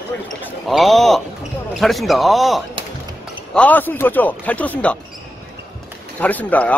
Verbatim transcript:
아, 잘했습니다. 아, 아, 스윙 좋았죠? 잘 틀었습니다. 잘했습니다.